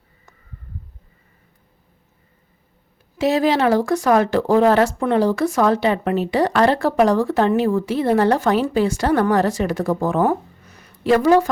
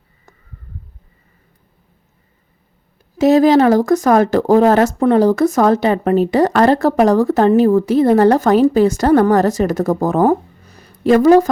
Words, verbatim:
தேவையான அளவுக்கு சால்ட்டு, ஒரு அரை ஸ்பூன் அளவுக்கு சால்ட் ஆட் பண்ணிவிட்டு அரை கப் அளவுக்கு தண்ணி ஊற்றி இதை நல்லா ஃபைன் பேஸ்ட்டாக நம்ம அரைச்சி எடுத்துக்க போகிறோம். எவ்வளோ